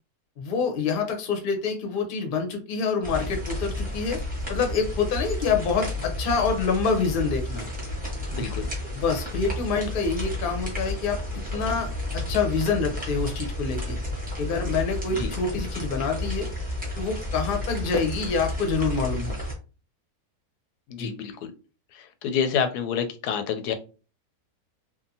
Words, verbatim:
वो यहाँ तक सोच लेते हैं कि वो चीज़ बन चुकी है और मार्केट में उतर चुकी है। मतलब एक होता नहीं है कि आप बहुत अच्छा और लंबा विज़न देखना। बिल्कुल। बस क्रिएटिव माइंड का यही एक काम होता है कि आप कितना अच्छा विज़न रखते हो उस चीज़ को लेके। कि अगर मैंने कोई जी। छोटी-सी चीज़ बना दी है, तो वो कहाँ तक जाएगी ये आपको ज़रूर मालूम हो। जी, बिल्कुल। तो जैसे आपने बोला कि कहाँ तक जाए